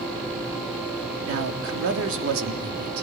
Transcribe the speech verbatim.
Now, Carruthers wasn't